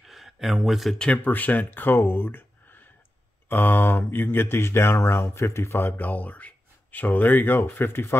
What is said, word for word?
And with the ten percent code, um, you can get these down around fifty-five dollars. So there you go, fifty-five dollars.